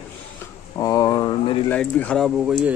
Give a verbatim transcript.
और मेरी लाइट भी ख़राब हो गई है।